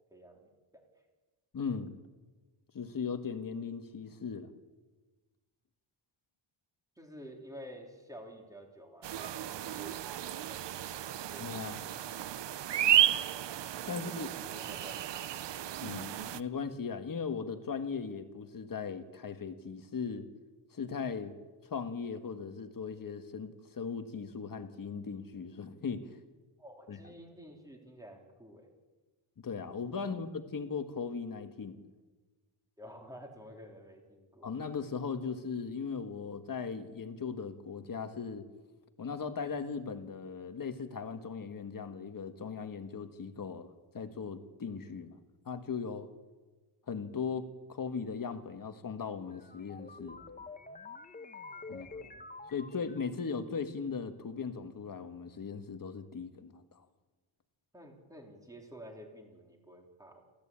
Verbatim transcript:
这样的感觉。嗯，就是有点年龄歧视了。就是因为效益比较久嘛。但是，嗯，没关系啊，因为我的专业也不是在开飞机，是是在创业或者是做一些生生物技术和基因定序，所以。哦，基因定序听起来很酷诶。对啊，我不知道你有没有听过 COVID 十九。有啊，怎么可能没听过？哦，那个时候就是因为我在研究的国家是，我那时候待在日本的类似台湾中研院这样的一个中央研究机构，在做定序嘛，那就有很多 COVID 的样本要送到我们实验室，嗯，所以最每次有最新的突变种出来，我们实验室都是第一个拿到。那那你接触那些病毒，你不会怕吗？